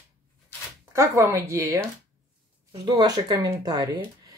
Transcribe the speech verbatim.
Как вам идея? Жду ваши комментарии.